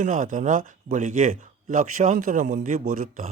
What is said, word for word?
ಮಂಜುನಾಥನ ಬಳಿಗೆ ಲಕ್ಷಾಂತರ ಮಂದಿ ಬರುತ್ತಾರೆ.